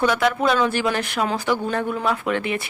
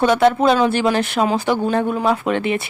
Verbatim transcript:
খোদা তার পুরানো জীবনের সমস্ত গুনাহগুলো মাফ করে দিয়েছিল।